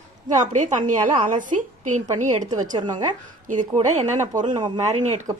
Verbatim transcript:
இதை அப்படியே தண்ணியால் அலசி க்ளீன் பண்ணி எடுத்து வச்சிடணுங்க. இது கூட என்னென்ன பொருள் நம்ம மேரினேட்டுக்கு